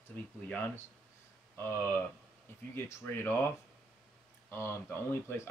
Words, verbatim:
to be completely honest. Uh, if you get traded off, um, the only place